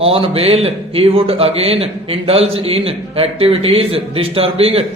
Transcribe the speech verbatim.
On bail, he would again indulge in activities disturbing